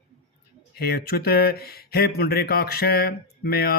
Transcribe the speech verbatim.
हे अच्युत, हे पुंडरीकाक्ष, मैं